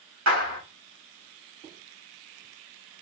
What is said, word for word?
(no speech)